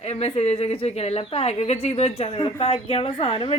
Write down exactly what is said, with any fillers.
message ഒക്കെ ചോദിക്കാനെല്ലാം പാക്കൊക്കെ ചെയ്ത് വെച്ചാൽ പാക്ക് ചെയ്യാനുള്ള സാധനം